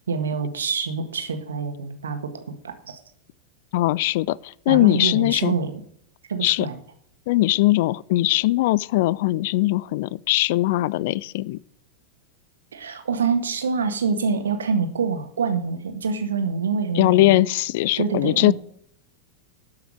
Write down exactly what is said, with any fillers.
也没有吃吃出来有很大不同吧。啊，是的。那你是然后你那种是你吃不出是，来。那你是那种你吃冒菜的话，你是那种很能吃辣的类型吗？我发现吃辣是一件要看你过往惯性的事，就是说你因为什么要练原因，习是吧？你这对对对，